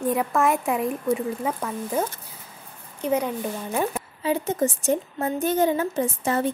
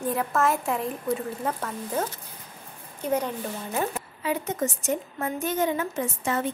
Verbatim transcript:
നിരപ്പായ തറയിൽ ഉരുളുന്ന പന്ത്. ഇവ രണ്ടുമാണ്. അടുത്ത ക്വസ്റ്റ്യൻ, മന്ദീകരണം പ്രസ്താവി